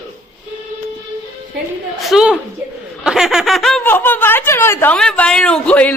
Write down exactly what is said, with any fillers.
શું પપ્પા પાછળ હોય તમે બાયણું ખોઈ